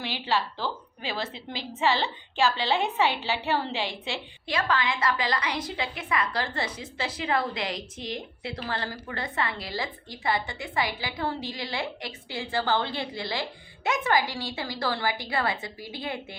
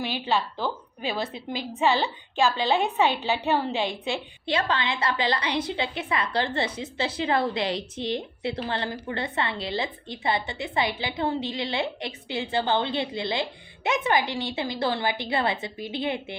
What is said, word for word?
मीठ लागतो। व्यवस्थित मिक्स झालं की आपल्याला हे साईडला ठेवून द्यायचे। या पाण्यात आपल्याला ऐंशी टक्के साखर जशीच तशी राहू द्यायची आहे, ते तुम्हाला मी पुढे सांगेलच। इथं आता ते साईडला ठेवून दिलेलं आहे। एक स्टीलचा बाउल घेतलेला आहे, त्याच वाटीने इथं मी दोन वाटी गव्हाचं पीठ घेते।